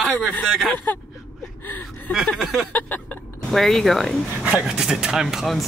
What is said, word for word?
I whipped that guy. Where are you going? I got to the time bounce.